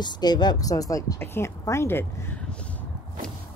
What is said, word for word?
just gave up because I was like, I can't find it.